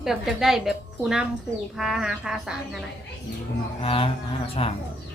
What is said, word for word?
แบบจะได้แบบผู้นำผู้พาหาพาสารอะไรพาหาสาร